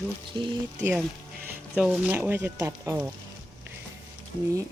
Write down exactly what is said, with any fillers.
ดูขี้เตียงโจมนะว่าจะตัดออกนี้